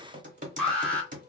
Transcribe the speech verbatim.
(no speech)